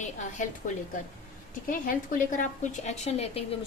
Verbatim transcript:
Health को लेकर, ठीक है। हेल्थ को लेकर आप कुछ एक्शन लेते हुए